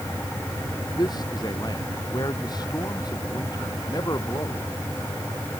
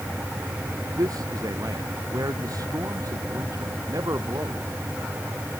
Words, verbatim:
This is a land where the storms of winter never blow.